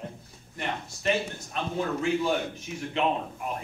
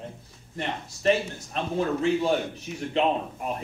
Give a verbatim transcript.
Now, statements, I'm going to reload. She's a goner. I'll